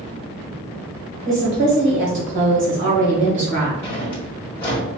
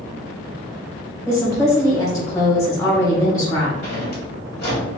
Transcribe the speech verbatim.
His simplicity as to clothes has already been described.